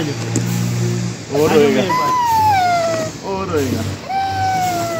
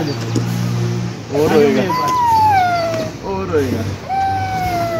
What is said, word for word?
और होएगा और होएगा।